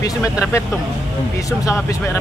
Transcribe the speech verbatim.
Visum et repetum. Visum sama visum et repetum.